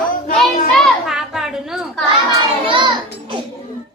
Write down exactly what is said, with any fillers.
కాపాడును.